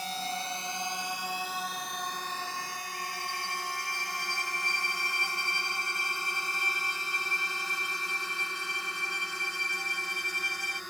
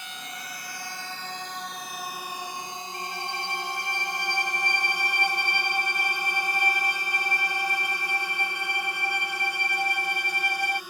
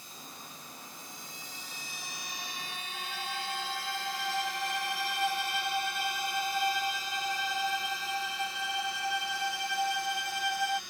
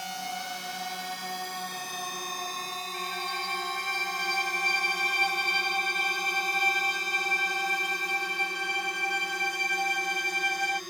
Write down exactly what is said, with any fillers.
(no speech)